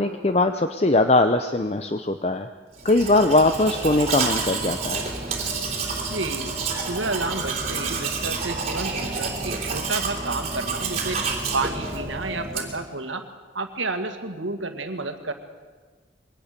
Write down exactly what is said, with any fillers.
के बाद सबसे ज़्यादा आलस्य महसूस होता है। कई बार वापस सोने का मन कर जाता है। जी, सुबह अलार्म बजते ही बिस्तर से तुरंत उठ जाती है। छोटा सा काम करना जैसे पानी पीना या पर्दा खोलना आपके आलस को दूर करने में मदद करता है।